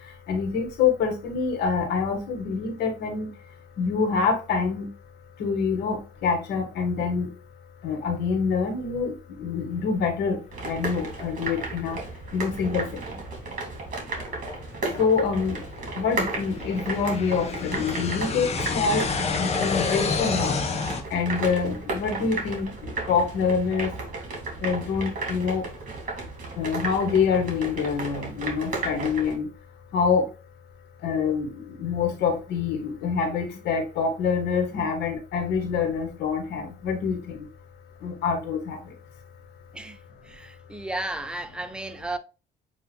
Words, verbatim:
anything. So personally, uh, I also believe that when you have time to you know catch up and then uh, again learn, you do better when you uh, do it in a you know single sitting. So um, what is your way of studying? Do you take small uh, breaks or not? And uh, what do you think top learners uh, don't you know uh, how they are doing their uh, you know studying, and how um, most of the habits that top learners have and average learners don't have. What do you think um, are those habits? Yeah, I, I mean, uh,